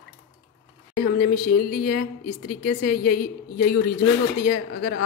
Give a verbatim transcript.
हमने मशीन ली है इस तरीके से, यही यही ओरिजिनल होती है। अगर